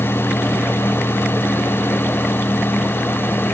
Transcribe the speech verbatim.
(no speech)